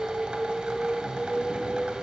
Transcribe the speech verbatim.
(no speech)